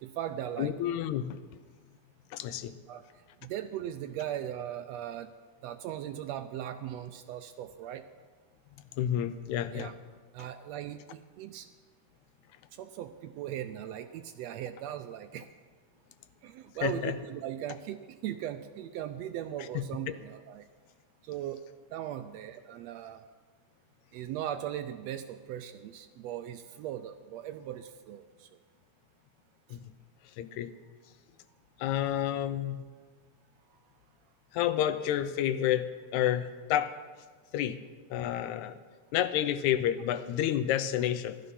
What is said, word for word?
The fact that like Mm, I see. Deadpool is the guy uh, uh, that turns into that black monster stuff, right? Mm-hmm. Yeah, yeah. Yeah, uh, like it, it's chops off people head now, like eats their head. That's like why would you do that? You can kick, you can you can beat them up or something. Now, like so that one's there, and uh, he's not actually the best of persons, but he's flawed. But everybody's flawed. So I agree. Um, how about your favorite or top three? Uh, not really favorite, but dream destination.